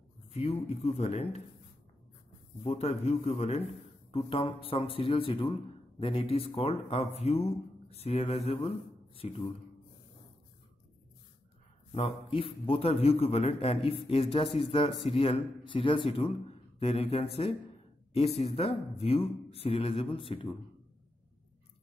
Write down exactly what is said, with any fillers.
view equivalent, both are view equivalent to term, some serial schedule, then it is called a view serializable schedule. Now if both are view equivalent and if S dash is the serial serial schedule, then you can say S is the view serializable schedule.